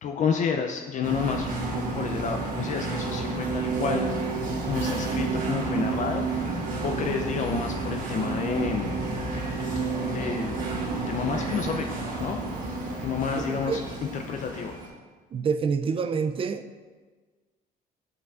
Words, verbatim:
¿Tú consideras, yéndonos más un poco por ese lado, consideras que esos sí cuentan igual como está escrito, como fue narrado? ¿O crees, digamos, más por el tema de, de tema más filosófico, ¿no? Tema más, digamos, interpretativo? Definitivamente